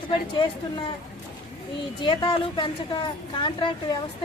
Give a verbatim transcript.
కష్టపడి చేస్తున్న ఈ జీతాలు పెంచక కాంట్రాక్ట్ వ్యవస్థ